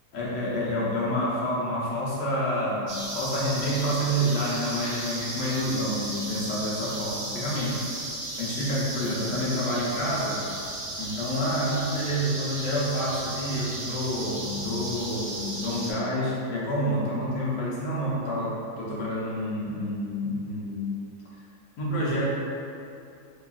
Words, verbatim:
É, é, é, é é uma, fa- uma falsa, falsa, re- meio que falsa realidade, né? Uma, é meio que uma ilusão pensar dessa forma. Porque realmente, a gente fica, por exemplo, eu também trabalho em casa, então, ah, beleza, quando der eu faço ali, dou, dou, dou um gás, é igual ontem. Ontem eu falei assim, não, eu tava, tô trabalhando num, num, num num projeto